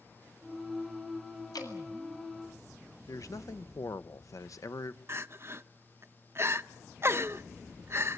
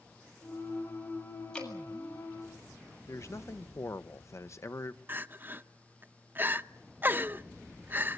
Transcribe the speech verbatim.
There's nothing horrible that has ever...